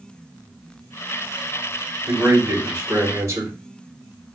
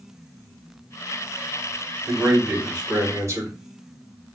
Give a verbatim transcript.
"A great deal," Grant answered.